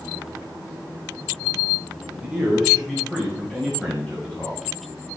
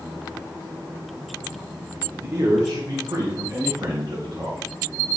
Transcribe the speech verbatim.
The ears should be free from any fringe at the top.